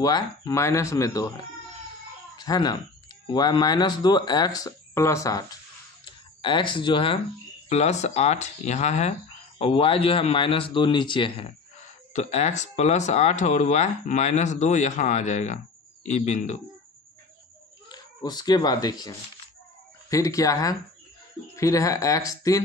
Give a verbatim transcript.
Y minus में दो है है ना, वाई माइनस दो एक्स प्लस आठ, एक्स जो है प्लस आठ यहाँ है और वाई जो है माइनस दो नीचे है, तो एक्स प्लस आठ और वाई माइनस दो यहाँ आ जाएगा ये बिंदु। उसके बाद देखिए फिर क्या है, फिर है एक्स तीन